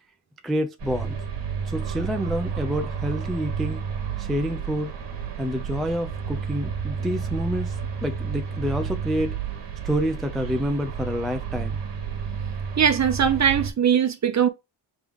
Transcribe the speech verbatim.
It creates bonds. So children learn about healthy eating, sharing food, and the joy of cooking. These moments, like they, they also create stories that are remembered for a lifetime. Yes, and sometimes meals become